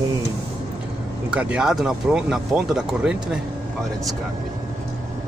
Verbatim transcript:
um, um cadeado na, na ponta da corrente, né? Olha a descarga aí.